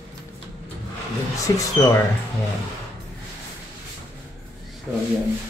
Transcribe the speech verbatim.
Then, sixth floor. Ayan. So, yan.